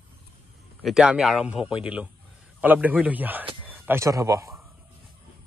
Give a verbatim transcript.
এতিয়া আমি আৰম্ভ কৰি দিলো অলপ দেৰি হৈ লইয়া তাৰপিছত হ'ব